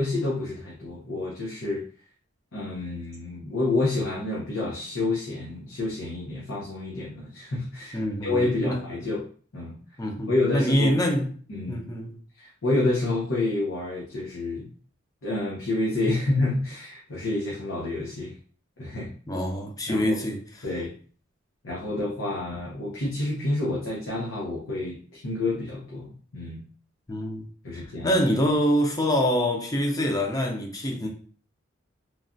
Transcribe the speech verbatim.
游戏都不是太多，我就是，嗯，我我喜欢那种比较休闲、休闲一点、放松一点的，因为我也比较怀旧，嗯，我有的时候，嗯，我有的时候会玩儿就是，嗯，P V Z，都是一些很老的游戏，对，哦然后，P V Z，对，然后的话，我平其实平时我在家的话，我会听歌比较多，嗯，嗯，就是这样。那你都说到 P V Z 了，那你 P 你